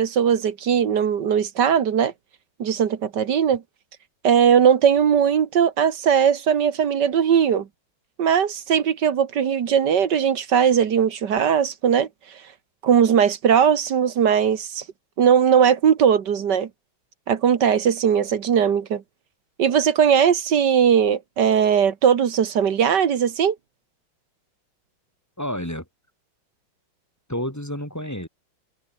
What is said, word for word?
pessoas aqui no, no estado, né, de Santa Catarina, é, eu não tenho muito acesso à minha família do Rio. Mas sempre que eu vou para o Rio de Janeiro, a gente faz ali um churrasco, né, com os mais próximos, mas não, não é com todos, né? Acontece, assim, essa dinâmica. E você conhece é, todos os seus familiares, assim? Olha, todos eu não conheço.